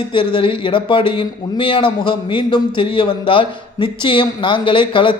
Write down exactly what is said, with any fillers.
தேர்தலில் எடப்பாடியின் உண்மையான முகம் மீண்டும் தெரிய வந்தால் நிச்சயம் நாங்களே களத்தில்